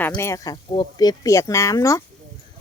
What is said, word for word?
ค่ะแม่ค่ะกลัวเปียกน้ำเนาะ